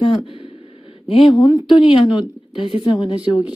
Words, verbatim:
旦、ね、本当にあの、大切なお話をお聞